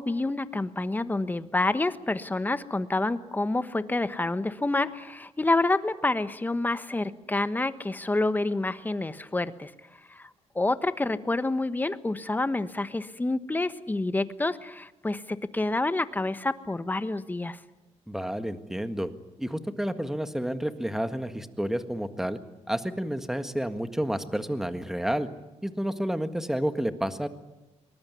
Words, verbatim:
Vi una campaña donde varias personas contaban cómo fue que dejaron de fumar y la verdad me pareció más cercana que solo ver imágenes fuertes. Otra que recuerdo muy bien usaba mensajes simples y directos, pues se te quedaba en la cabeza por varios días. Vale, entiendo. Y justo que las personas se vean reflejadas en las historias como tal, hace que el mensaje sea mucho más personal y real. Y esto no solamente sea algo que le pasa